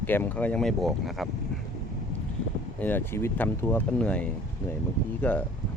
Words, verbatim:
แกรมเขาก็ยังไม่บอกนะครับนี่แหละชีวิตทำทัวร์ก็เหนื่อยเหนื่อยบางทีก็